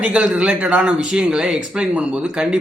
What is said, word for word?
medical ரிலேட்டடான விஷயங்களை explain பண்ணும்போது கண்டிப்பாக